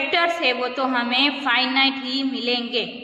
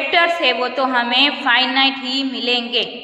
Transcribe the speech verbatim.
Vectors है वो तो हमें फाइनाइट ही मिलेंगे।